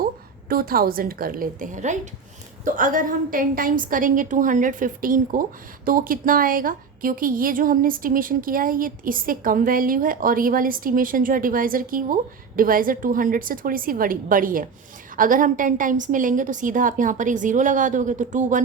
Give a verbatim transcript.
Two thousand कर लेते हैं, राइट। तो अगर हम टेन टाइम्स करेंगे टू हंड्रेड फिफ्टीन को तो वो कितना आएगा, क्योंकि ये जो हमने एस्टिमेशन किया है ये इससे कम वैल्यू है और ये वाली एस्टिमेशन जो है डिवाइज़र की वो डिवाइज़र टू हंड्रेड से थोड़ी सी बड़ी बड़ी है। अगर हम टेन टाइम्स में लेंगे तो सीधा आप यहाँ पर एक ज़ीरो लगा दोगे तो टू वन